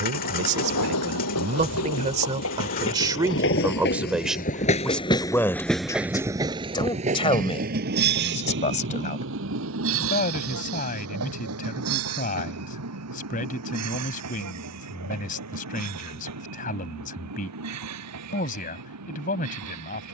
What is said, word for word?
Missus Peckham, muffling herself up and shrinking from observation, whispered a word of entreaty. "Don't tell me," Missus Bassett allowed. The bird at his side emitted terrible cries, spread its enormous wings, and menaced the strangers with talons and beak. Nausea, it vomited him after